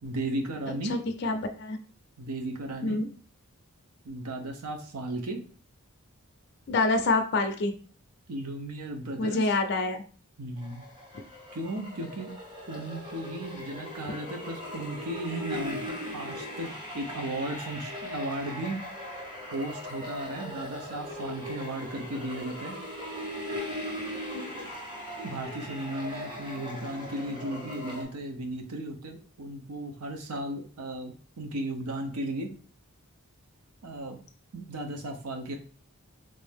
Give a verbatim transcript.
देविका रानी। अच्छा जी, क्या पता है? देविका रानी। हम्म। दादा साहब फाल्के। दादा साहब फाल्के। Lumière brothers. मुझे याद आया। हम्म, क्यों? क्योंकि उनको ही जनक कहा जाता है, बस उनके ही नाम पर आज तक एक अवार्ड फंक्शन अवार्ड भी होस्ट होता आ रहा है। दादा साहब फाल्के अवार्ड करके दिया जाता है। भारतीय सिनेमा में अपने योगदान के लिए जो भी अभिनेता या अभिनेत्री होते हैं, उनको हर साल आ, उनके योगदान के लिए आ, दादा साहब फाल्के